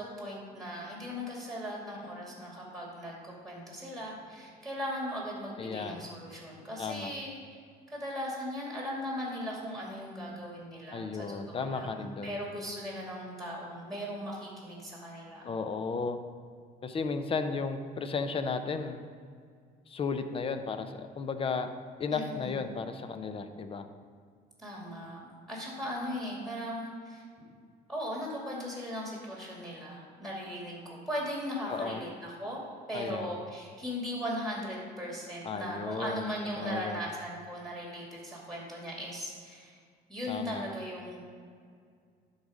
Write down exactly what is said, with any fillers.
point na hindi naman kasi sa lahat ng oras na kapag nagkukuwento sila, kailangan mo agad magbigay ng Ayan. solusyon. Kasi Tama. kadalasan 'yan alam naman nila kung ano yung gagawin nila sa Ayun, totoo tama ka rin lang. dun. Pero gusto nila ng taong merong makikinig sa kanila. Oo. Kasi minsan yung presensya natin, sulit na yun para sa kumbaga enough na yun Mm. para sa kanila, 'di ba? Tama. At saka ano, eh, parang oo, nagkukuwento sila ng sitwasyon nila, naririnig ko. Puwedeng Oo. nakaka-relate ako, pero Ayan. hindi one hundred percent na kung ano Ayun, man yung oo. naranasan ko na related sa kuwento niya is yun talaga Tama. yung